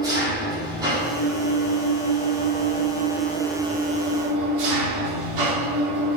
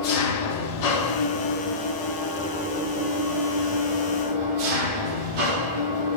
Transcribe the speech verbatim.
(no speech)